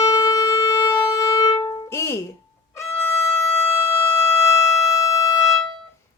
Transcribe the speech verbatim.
E,